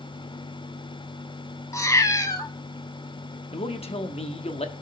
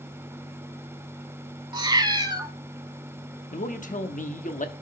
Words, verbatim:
And will you tell me you'll let